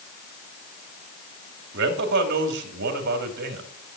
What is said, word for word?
Grandpapa knows one about a dam.